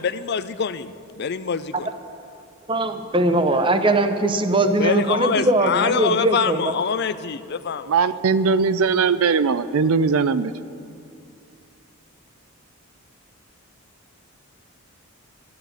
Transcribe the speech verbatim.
بریم بازی کنیم بریم بازی کنیم بریم آقا اگرم کسی بازی نمی‌کنه بریم آقا بفرما آقا مهدی بفرما من اندو میزنم بریم آقا اندو میزنم بریم